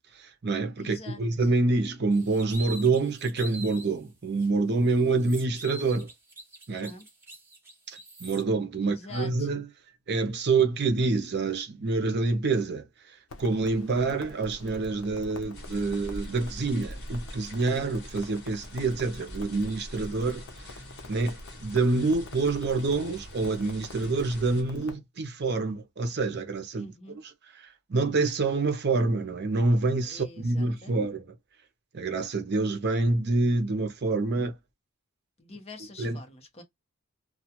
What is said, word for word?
não é? Porque é que o Exato. livro também diz, como bons mordomos, o que é que é um mordomo? Um mordomo é um administrador, não é? Uhum. Mordomo de uma Exato. casa é a pessoa que diz às senhoras da limpeza como limpar, às senhoras da, de- da cozinha o que cozinhar, o que fazer para esse dia, etcétera. O administrador, né, da, mu- os mordomos ou administradores da multiforme, ou seja, a graça de Uhum. Deus não tem só uma forma, não é? Não vem só de uma Exatamente. forma. A graça de Deus vem de, de uma forma Diversas diferente. formas.